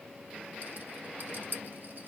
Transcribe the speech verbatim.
(no speech)